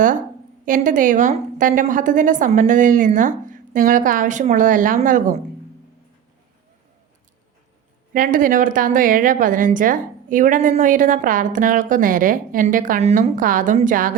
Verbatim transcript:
എൻ്റെ ദൈവം തൻ്റെ മഹത്വത്തിൻ്റെ സമ്പന്നതയിൽ നിന്ന് നിങ്ങൾക്ക് ആവശ്യമുള്ളതെല്ലാം നൽകും. രണ്ട് ദിനവൃത്താന്തം ഏഴ് പതിനഞ്ച്. ഇവിടെ നിന്നുയരുന്ന പ്രാർത്ഥനകൾക്ക് നേരെ എൻ്റെ കണ്ണും കാതും ജാഗ